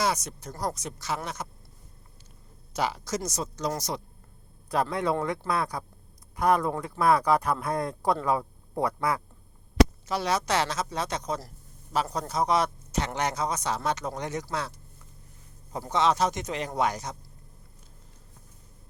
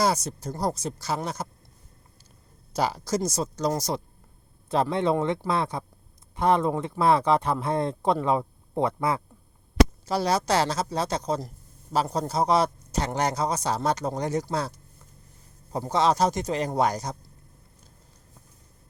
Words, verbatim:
ห้าสิบถึงหกสิบครั้งนะครับจะขึ้นสุดลงสุดจะไม่ลงลึกมากครับถ้าลงลึกมากก็ทำให้ก้นเราปวดมากก็แล้วแต่นะครับแล้วแต่คนบางคนเขาก็แข็งแรงเขาก็สามารถลงได้ลึกมากผมก็เอาเท่าที่ตัวเองไหวครับ